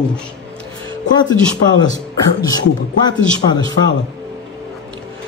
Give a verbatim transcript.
ouros. Quarta de espadas, desculpa, quarta de espadas fala